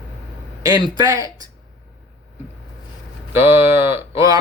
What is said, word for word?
In fact, uh, well,